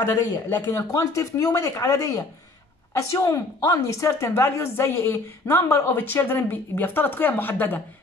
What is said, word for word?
عدديه، لكن الكوانتيتيف نيوميريك عدديه. assume only certain values زي ايه؟ number of children بيفترض قيم محدده،